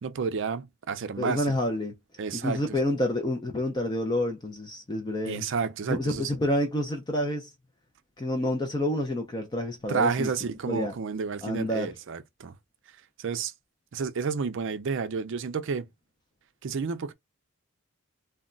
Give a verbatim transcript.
no podría hacer Es más. manejable. Incluso se Exacto, pueden untar de, un- se pueden untar de olor, entonces es breve. exacto, Se, exacto. se, se podrán incluso hacer trajes que no, no untar solo uno, sino crear trajes para eso. Trajes así Incluso como, podría como en The Walking Dead. andar. Exacto. Esa es, esa es, esa es muy buena idea. Yo, yo siento que, que si hay una,